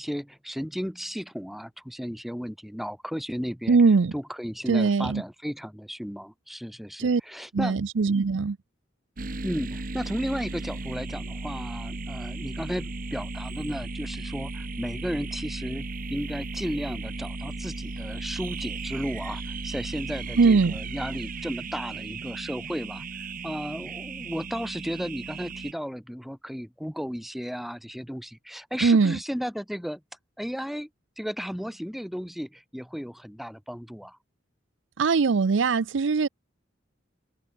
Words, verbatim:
些神经系统啊出现一些问题，脑科学那边嗯，都可以现在的发对。展非常地迅猛，是是是。对，那对，是这样。嗯，那从另外一个角度来讲的话，呃，你刚才表达的呢，就是说每个人其实应该尽量地找到自己的疏解之路啊，在现在的这嗯。个压力这么大的一个社会吧。呃，我倒是觉得你刚才提到了，比如说可以 Google 一些啊，这些东西，哎，是不是嗯。现在的这个 AI 这个大模型这个东西也会有很大的帮助啊？啊，有的呀，其实这